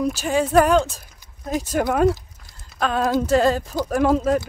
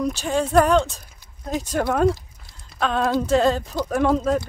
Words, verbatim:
chairs out later on and uh, put them on the